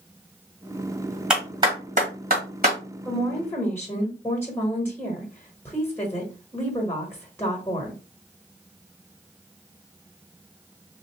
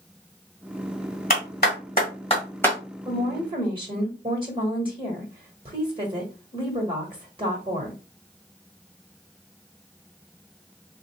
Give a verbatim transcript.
For more information or to volunteer, please visit LibriVox dot org.